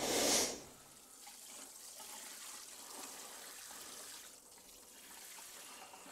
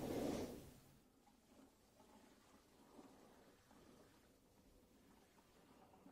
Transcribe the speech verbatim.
(no speech)